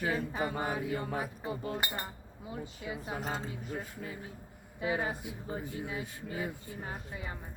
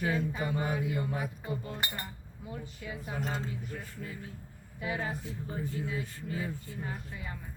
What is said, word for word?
Święta Maryjo, Matko Boża, módl się za nami grzesznymi, teraz i w godzinę śmierci naszej. Amen.